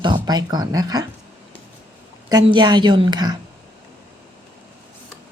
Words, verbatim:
ต่อไปก่อนนะคะกันยายนค่ะ